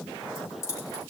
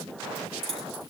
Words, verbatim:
(no speech)